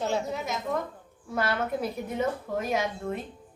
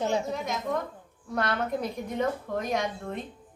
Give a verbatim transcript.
চলো দেখো মা আমাকে মেখে দিল খই আর দই।